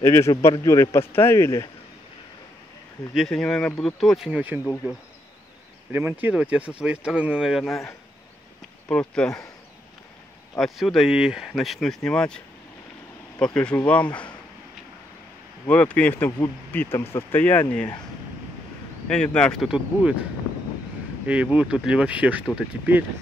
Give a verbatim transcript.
Я вижу, бордюры поставили. Здесь они, наверное, будут очень-очень долго ремонтировать. Я со своей стороны, наверное, просто отсюда и начну снимать. Покажу вам. Город, конечно, в убитом состоянии. Я не знаю, что тут будет. И будет тут ли вообще что-то теперь.